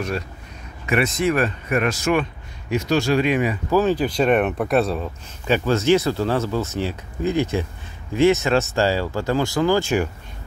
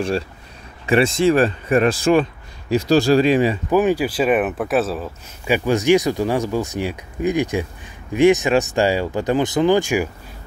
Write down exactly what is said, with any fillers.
Уже красиво, хорошо. И в то же время, помните, вчера я вам показывал, как вот здесь вот у нас был снег. Видите, весь растаял, потому что ночью